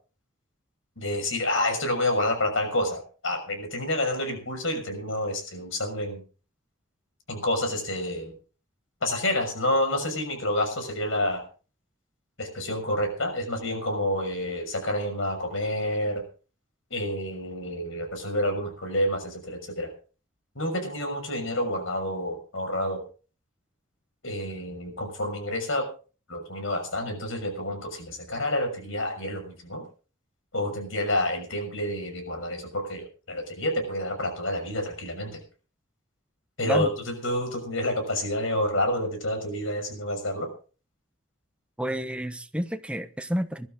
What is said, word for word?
de decir, ah, esto lo voy a guardar para tal cosa. Ah, me, me termina ganando el impulso y lo termino este, usando en, en cosas este, pasajeras. No, no sé si microgasto sería la, la expresión correcta. Es más bien como eh, sacar a mi mamá a comer, eh, resolver algunos problemas, etcétera, etcétera. Nunca he tenido mucho dinero guardado, ahorrado. Eh, conforme ingresa, lo termino gastando. Entonces me pregunto, si me sacara la lotería, ¿haría lo mismo? ¿O tendría la, el temple de, de guardar eso? Porque la lotería te puede dar para toda la vida tranquilamente. Pero Claro, tú, tú, tú tendrías la capacidad de ahorrar durante toda tu vida y así no gastarlo. pues fíjate que es una pregunta